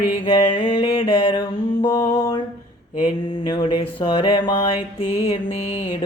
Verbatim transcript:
വഴികൾ ഇടറുമ്പോൾ എന്നുടെ സ്വരമായി തീർന്നിടും.